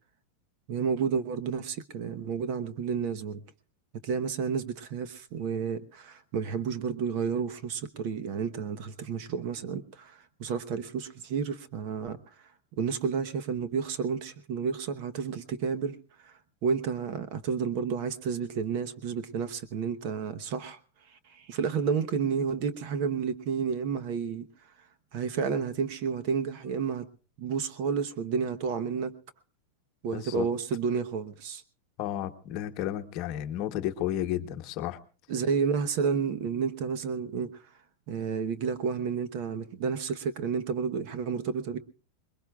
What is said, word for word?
وهي موجودة برضه نفس الكلام، موجودة عند كل الناس برضه. هتلاقي مثلا الناس بتخاف وما بيحبوش برضه يغيروا في نص الطريق. يعني انت دخلت في مشروع مثلا وصرفت عليه فلوس كتير، ف والناس كلها شايفة انه بيخسر وانت شايف انه بيخسر، هتفضل تكابر. وانت هتفضل برضه عايز تثبت للناس وتثبت لنفسك ان انت صح. وفي الاخر ده ممكن يوديك لحاجة من الاتنين، يا اما هي هي فعلا هتمشي وهتنجح، يا اما هتبوظ خالص والدنيا هتقع منك وهتبقى بالظبط. وسط الدنيا خالص. اه لا كلامك يعني النقطة دي قوية جدا الصراحة. زي مثلا ان انت مثلا ايه، آه، بيجيلك وهم ان انت، ده نفس الفكرة ان انت برضو حاجة مرتبطة بيك،